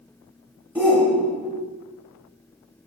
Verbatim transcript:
(no speech)